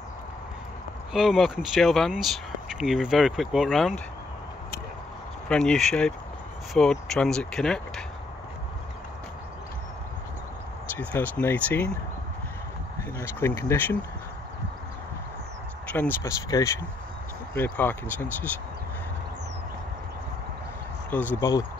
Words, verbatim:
Hello and welcome to J L Vans. I'm just going to give you a very quick walk round. Brand new shape Ford Transit Connect twenty eighteen, in nice clean condition. Trans specification, rear parking sensors, as well as the